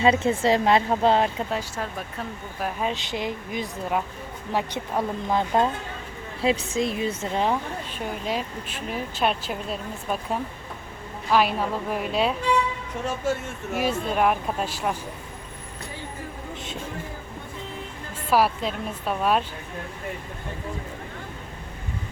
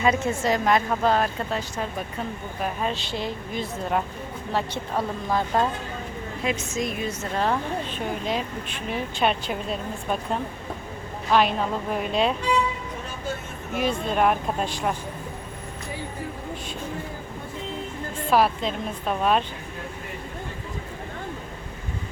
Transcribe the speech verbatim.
Herkese merhaba arkadaşlar. Bakın burada her şey yüz lira. Nakit alımlarda hepsi yüz lira. Şöyle üçlü çerçevelerimiz bakın. Aynalı böyle. yüz lira arkadaşlar. Saatlerimiz de var.